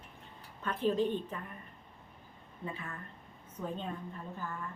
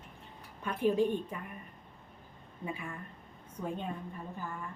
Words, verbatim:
พาสเทลได้อีกจ้านะคะสวยงามค่ะลูกค้า